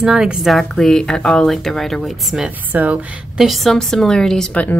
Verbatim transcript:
not exactly at all like the Rider-Waite Smith, so there's some similarities but